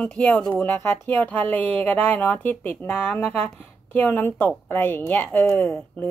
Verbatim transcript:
เที่ยวดูนะคะเที่ยวทะเลก็ได้เนาะที่ติดน้ำนะคะเที่ยวน้ำตกอะไรอย่างเงี้ยเออหรือ